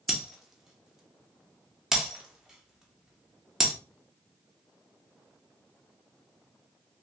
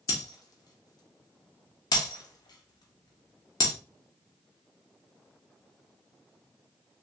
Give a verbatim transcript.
(no speech)